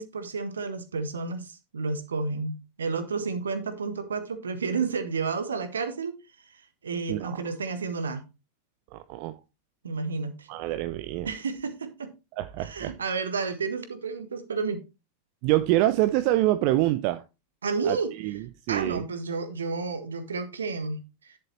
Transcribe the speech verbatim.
por ciento de las personas lo escogen. El otro cincuenta punto cuatro prefieren ser llevados a la cárcel, eh, No, aunque no estén haciendo nada. no, Imagínate. madre mía. A ver, dale, tienes tus preguntas para mí. Yo quiero hacerte esa misma pregunta ¿A a mí? ti, Ah, no, sí. pues yo, yo, yo creo que